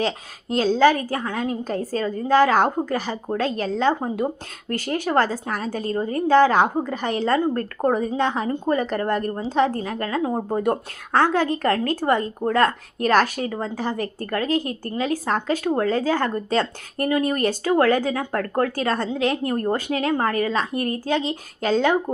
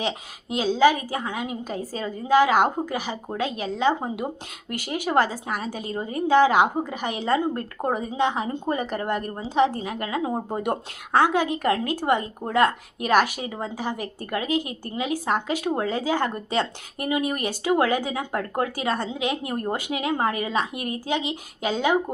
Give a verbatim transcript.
ಎಲ್ಲ ರೀತಿಯ ಹಣ ನಿಮ್ಮ ಕೈ ಸೇರೋದ್ರಿಂದ ರಾಹು ಗ್ರಹ ಕೂಡ ಎಲ್ಲ ಒಂದು ವಿಶೇಷವಾದ ಸ್ಥಾನದಲ್ಲಿರೋದ್ರಿಂದ ರಾಹು ಗ್ರಹ ಎಲ್ಲನೂ ಬಿಟ್ಕೊಡೋದ್ರಿಂದ ಅನುಕೂಲಕರವಾಗಿರುವಂತಹ ದಿನಗಳನ್ನ ನೋಡ್ಬೋದು. ಹಾಗಾಗಿ ಖಂಡಿತವಾಗಿ ಕೂಡ ಈ ರಾಶಿ ಇರುವಂತಹ ವ್ಯಕ್ತಿಗಳಿಗೆ ಈ ತಿಂಗಳಲ್ಲಿ ಸಾಕಷ್ಟು ಒಳ್ಳೆಯದೇ ಆಗುತ್ತೆ. ಇನ್ನು ನೀವು ಎಷ್ಟು ಒಳ್ಳೆಯದನ್ನು ಪಡ್ಕೊಳ್ತೀರಾ ಅಂದರೆ ನೀವು ಯೋಚನೆನೇ ಮಾಡಿರಲ್ಲ. ಈ ರೀತಿಯಾಗಿ ಎಲ್ಲವೂ